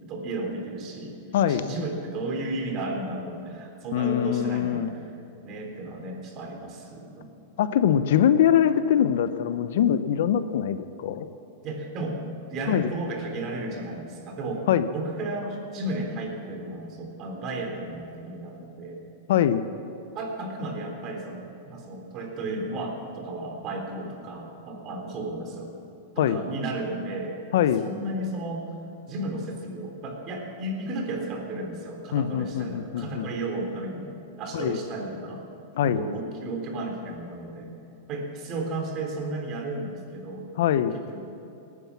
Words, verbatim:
と、家でもできるし、はい。ジムってどういう意味があるんだろう、そうーな運動してないのに、ねん。っていうのはね、ちょっとあります。あ、けどもう自分でやられてるんだったらもうジムいらなくないですか？いや、でも、やはい。れることって限られるじゃないですか。でも、はい。僕がジムに入ってるのは、そう、あの、ダイエットの目的なので、はい。ああくまでやっぱりその、まあ、そのトレッドミルはとかはバイクとか、ああの工具ですよ、とはい。かになるので、はい。うんそんなにそのジムの設備を、まあ、いや、い行くときは使ってるんですよ。うんうん肩トレしたりとか、うん肩こり予防のために足トレはい。したりとか、はい。こう、大きく動き回る機会もあるので、やっぱり必要を感じてそんなにやるんですけど、はい。結局